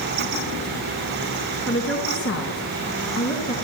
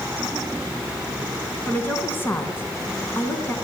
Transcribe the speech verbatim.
From a double side, I looked up